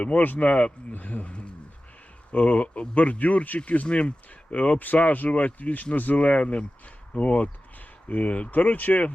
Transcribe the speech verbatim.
Можна бордюрчики з ним обсаджувати вічно зеленим. От. Коротше,